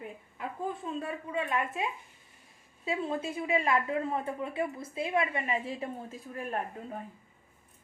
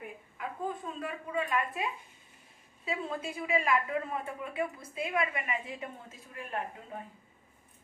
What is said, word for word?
আর খুব সুন্দর পুরো লাগছে, সে মতিচুরের লাড্ডুর মতো পুরো, কেউ বুঝতেই পারবে না যে এটা মতিচুরের লাড্ডু নয়।